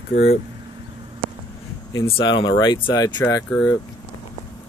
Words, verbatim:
grip, inside on the right side track grip,